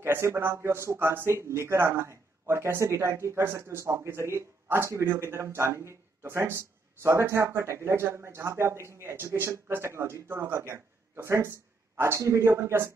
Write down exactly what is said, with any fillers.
कैसे बनाओगे और उसको कहां से लेकर आना है और कैसे डेटा एंट्री कर सकते हो इस फॉर्म के जरिए, आज की वीडियो के अंदर हम जानेंगे। तो फ्रेंड्स, स्वागत है आपका टेक्निलाइट चैनल में, जहां पे आप देखेंगे एजुकेशन प्लस टेक्नोलॉजी दोनों का ज्ञान। तो फ्रेंड्स, आज की वीडियो अपन कैसे